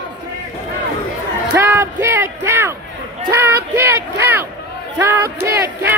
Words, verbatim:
Tom can't count! Tom can't count! Tom can't count!